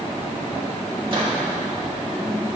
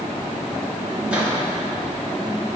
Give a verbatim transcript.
(no speech)